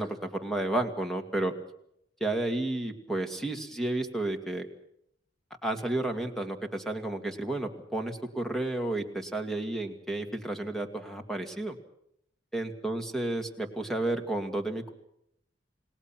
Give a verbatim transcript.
una plataforma de banco, ¿no? Pero ya de ahí, pues sí, sí he visto de que ha han salido herramientas, ¿no? Que te salen como que decir, bueno, pones tu correo y te sale ahí en qué infiltraciones de datos has aparecido. Entonces me puse a ver con dos de mis